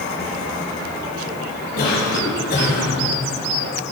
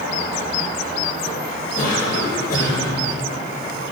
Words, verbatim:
(no speech)